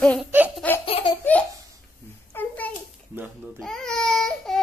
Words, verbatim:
Não, não tem.